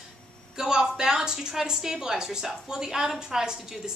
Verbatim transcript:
go off balance, you try to stabilize yourself. Well, the atom tries to do the